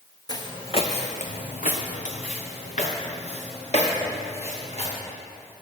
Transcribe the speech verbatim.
(no speech)